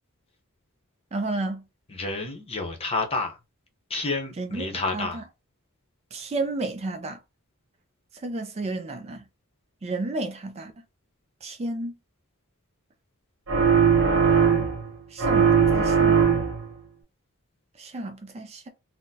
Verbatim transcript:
然后呢？人有他大，天人没有他大。他大，天没他大，这个是有点难啊。人没他大，天上不在上，下不在下。